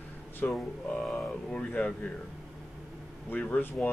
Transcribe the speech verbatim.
So uh, what do we have here? Believer is one.